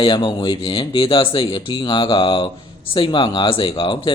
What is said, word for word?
ရမုံငွေဖြင့်ဒေသစိတ်အထီး၅កောင်စိတ်မ၅၀កောင်